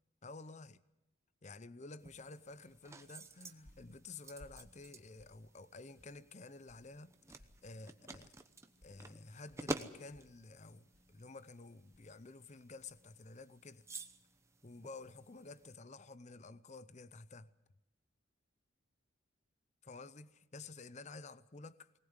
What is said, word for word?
اه والله. يعني بيقول لك مش عارف، في اخر الفيلم ده البنت الصغيره راحت ايه، او او ايا كان الكيان اللي عليها، آه، آه، آه، هد المكان اللي او اللي هم كانوا بيعملوا فيه الجلسه بتاعت العلاج وكده، وبقوا الحكومه جت تطلعهم من الانقاض كده تحتها. فاهم قصدي؟ يس، اللي انا عايز اعرفه لك